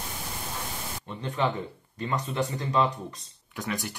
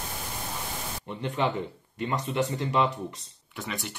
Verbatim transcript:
Und eine Frage, wie machst du das mit dem Bartwuchs? Das nennt sich